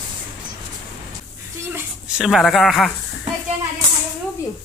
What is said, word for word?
先把它盖上哈。哎，检查检查有没有病。